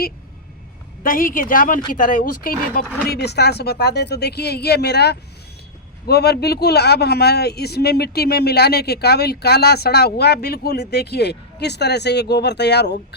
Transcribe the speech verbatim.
दही के जामन की तरह, उसकी भी पूरी विस्तार से बता दें। तो देखिए ये मेरा गोबर बिल्कुल अब हमारे इसमें मिट्टी में मिलाने के काबिल काला सड़ा हुआ, बिल्कुल देखिए किस तरह से ये गोबर तैयार हो